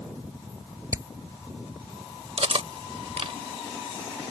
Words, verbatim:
(no speech)